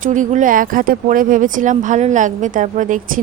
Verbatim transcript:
চুড়িগুলো এক হাতে পরে ভেবেছিলাম ভালো লাগবে, তারপরে দেখছি